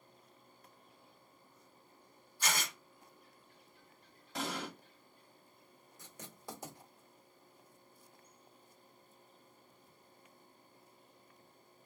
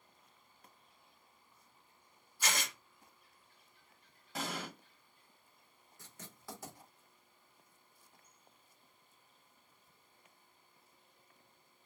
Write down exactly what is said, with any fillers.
(no speech)